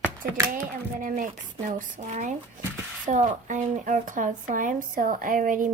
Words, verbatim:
Today I'm gonna make snow slime. So I'm or cloud slime. So I already